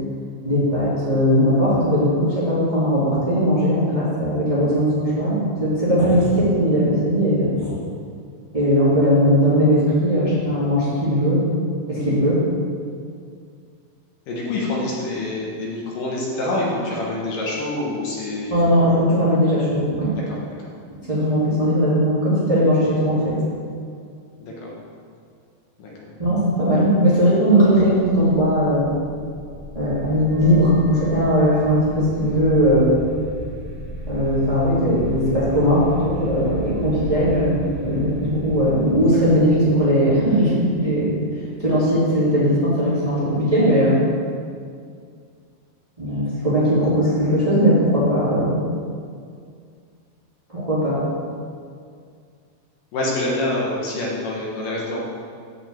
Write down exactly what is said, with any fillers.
Des pâtes, heu, n'importe, bah, du coup, chacun peut prendre à remporter, à manger en face, heu, avec la boisson de son choix. C'est c'est comme ça aussi qu'est née l'idée aussi et heu et un peu la même dans le même esprit, heu, chacun mange ce qu'il veut et ce qu'il peut. Et du coup, ils fournissent des des micro-ondes et cetera, ou il faut que tu ramènes déjà chaud, ou c'est il Oh faut non, il faut que tu ramènes déjà chaud, oui. d'accord, d'accord, C'est vraiment plus en livraison, comme si tu allais manger chez toi, en fait. d'accord, d'accord. Non, c'est pas mal. Mais c'est vrai que nous, on préférait le petit endroit, heu heu, li libre où chacun, heu, fait un petit peu ce qu'il veut, heu heu, enfin oui, des des espaces communs plutôt, heu et convivial, heu heu, du coup, heu, où où serait le bénéfice pour les les tenanciers de ces établissements? C'est vrai que ce serait un peu compliqué, mais heu mais parce qu'il faut bien qu'ils proposent quelque chose, mais pourquoi pas, heu, pourquoi pas? Ouais, ce que j'aime bien, heu, aussi aller dans les dans les restaurants.